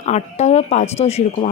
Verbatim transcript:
আটটা পাঁচ দশ এরকম